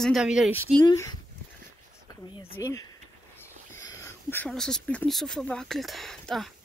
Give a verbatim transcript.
Sind da wieder die Stiegen. Das können wir hier sehen. Und schauen, dass das Bild nicht so verwackelt. Da.